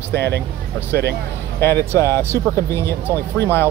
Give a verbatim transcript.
standing or sitting, and it's uh, super convenient. It's only three miles